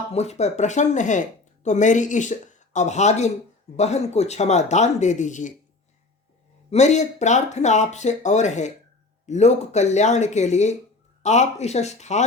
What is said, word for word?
आप मुझ पर प्रसन्न हैं तो मेरी इस अभागिन बहन को क्षमा दान दे दीजिए। मेरी एक प्रार्थना आपसे और है, लोक कल्याण के लिए आप इस स्थान